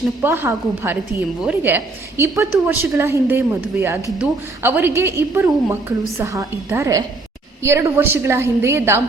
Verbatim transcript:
ಕೃಷ್ಣಪ್ಪ ಹಾಗೂ ಭಾರತಿ ಎಂಬುವರಿಗೆ ಇಪ್ಪತ್ತು ವರ್ಷಗಳ ಹಿಂದೆ ಮದುವೆಯಾಗಿದ್ದು ಅವರಿಗೆ ಇಬ್ಬರು ಮಕ್ಕಳು ಸಹ ಇದ್ದಾರೆ. ಎರಡು ವರ್ಷಗಳ ಹಿಂದೆ ದಾಂಪತ್ಯ